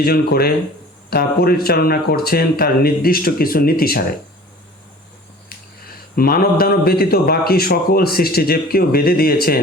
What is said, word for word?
আয়োজন করে তা পরিচালনা করছেন তার নির্দিষ্ট কিছু নীতিসারে। মানব দানব ব্যতীত বাকি সকল সৃষ্টিজীবকেও বেঁধে দিয়েছেন